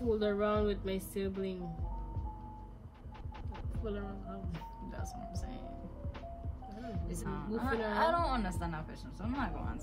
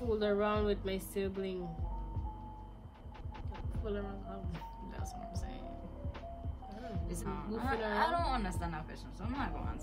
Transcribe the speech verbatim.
Fool around with my sibling. Fool around how? That's what I'm saying. I don't, Listen, I, I don't understand that question, so I'm not going to answer.